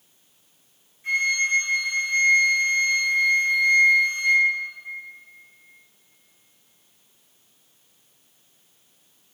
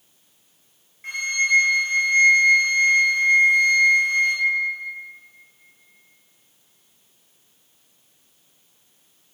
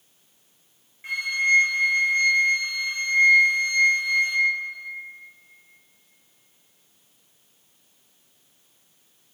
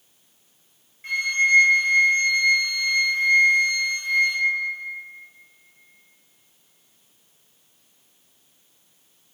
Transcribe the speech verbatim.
(no speech)